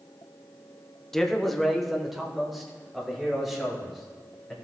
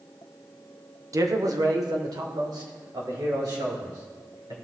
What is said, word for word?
Deirdre was raised on the topmost of the heroes' shoulders, and